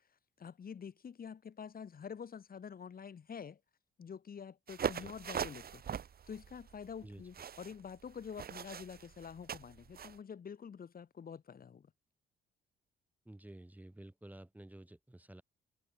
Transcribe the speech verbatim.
तो आप ये देखिए कि आपके पास आज हर वो संसाधन ऑनलाइन है, जो कि आप कहीं और जाके लेते। तो इसका आप फ़ायदा जी, जी। उठाइए और इन बातों को जो आप मिला-जुला के सलाहों को मानेंगे, तो मुझे बिल्कुल भरोसा है आपको बहुत फ़ायदा होगा। जी, जी, बिल्कुल आपने जो ज सलाह